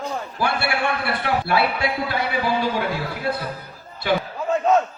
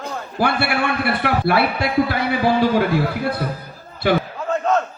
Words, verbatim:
One second one second stop, লাইটটা একটু টাইমে বন্ধ করে দিও, ঠিক আছে? চলো।